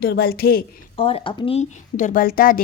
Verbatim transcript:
दुर्बल थे और अपनी दुर्बलता